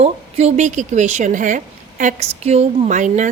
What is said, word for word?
cubic equation है x cube minus